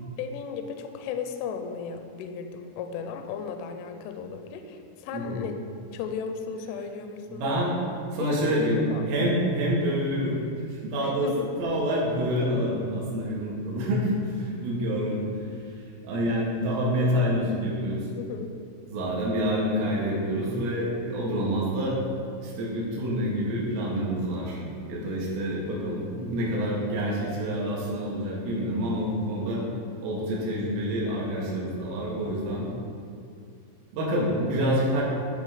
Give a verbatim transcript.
Dediğin gibi çok hevesli olmayabilirdim o dönem. Onunla da alakalı olabilir. Sen hmm. ne çalıyor musun, söylüyor musun? Ben sana şöyle diyeyim. Hem hem bölümüm, daha doğrusu tam olarak böyle alalım. Aslında bir unuttum. Bu gördüm. Yani daha metal müzik yapıyoruz. Zaten bir albüm kaydediyoruz ve olur olmaz da işte bir turne gibi planlarımız var. Ya da işte bakalım ne kadar gerçekçi relasyon olacak bilmiyorum ama bu konuda oldukça tecrübeli arkadaşlarımız da var. O yüzden bakalım birazcık